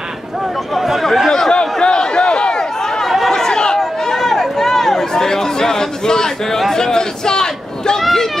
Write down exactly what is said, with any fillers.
Go, go, go, go! Push it up! Stay on side, stay on side. Step to the side! Don't keep